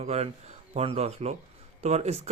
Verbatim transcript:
করেন ভন্ড আসলো, তোমার